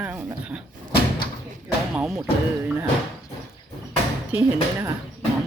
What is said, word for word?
ข้าวนะคะเราเหมาหมดเลยนะคะที่เห็นนี่นะคะเหมา